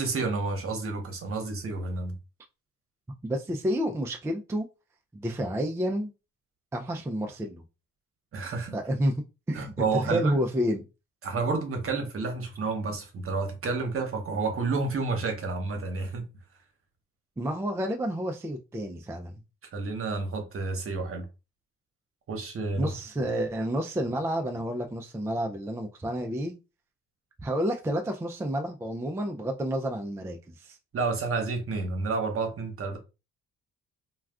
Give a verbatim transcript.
سيو، انا مش قصدي لوكاس، انا قصدي سيو فرناندو. بس سيو مشكلته دفاعيا اوحش من مارسيلو. ما هو خلي تخيل هو بالك فين. احنا برضو بنتكلم في اللي احنا شفناهم، بس انت لو هتتكلم كده فهو كلهم فيهم مشاكل عامة يعني. ما هو غالبا هو سيو التاني فعلا. خلينا نحط سيو حلو. خش نخ... نص نص الملعب، انا هقول لك نص الملعب اللي انا مقتنع بيه. هقول لك ثلاثة في نص الملعب عموما بغض النظر عن المراكز. لا بس احنا عايزين اتنين، هنلعب أربعة اتنين تلاتة.